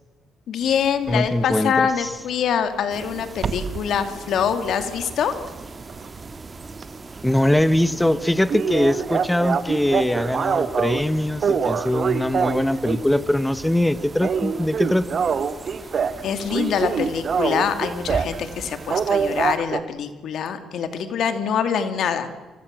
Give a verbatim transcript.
Bien, la ¿Cómo te vez pasada me encuentras? fui a, a ver una película Flow, ¿la has visto? No la he visto. Fíjate que he escuchado que ha ganado premios y que ha sido una muy buena película, pero no sé ni de qué trata. ¿De qué trata? Es linda la película, hay mucha gente que se ha puesto a llorar en la película. En la película no hablan nada,